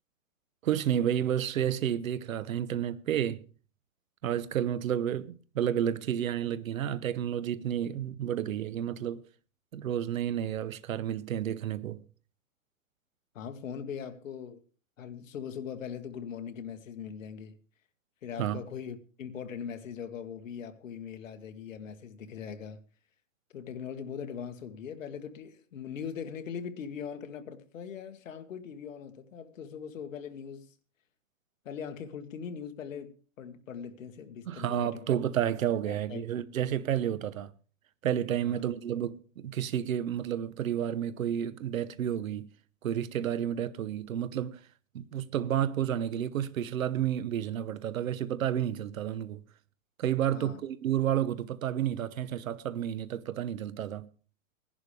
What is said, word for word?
कुछ नहीं भाई, बस ऐसे ही देख रहा था इंटरनेट पे। आजकल मतलब अलग अलग चीजें आने लगी ना, टेक्नोलॉजी इतनी बढ़ गई है कि मतलब रोज नए नए आविष्कार मिलते हैं देखने को। हाँ, फोन पे आपको हर सुबह सुबह पहले तो गुड मॉर्निंग के मैसेज मिल जाएंगे। फिर आपका हाँ। कोई इंपॉर्टेंट मैसेज होगा वो भी आपको ईमेल आ जाएगी या मैसेज दिख जाएगा। तो टेक्नोलॉजी बहुत एडवांस हो गई है। पहले तो न्यूज़ देखने के लिए भी टीवी ऑन करना पड़ता था या शाम को ही टीवी ऑन होता था। अब तो सुबह सुबह पहले न्यूज़, पहले आंखें खुलती नहीं, न्यूज़ पहले पढ़ पढ़ लेते हैं, से बिस्तर में हाँ, लेट अब तो पता है क्या हो गया है कि के। जैसे पहले होता था। पहले टाइम में तो हाँ। मतलब किसी के मतलब परिवार में कोई डेथ भी हो गई, कोई रिश्तेदारी में डेथ हो गई, तो मतलब उस तक बात पहुंचाने के लिए कोई स्पेशल आदमी भेजना पड़ता था। वैसे पता भी नहीं चलता था उनको। कई बार तो हाँ। कोई दूर वालों को तो पता भी नहीं था, छः छः सात सात महीने तक पता नहीं चलता था।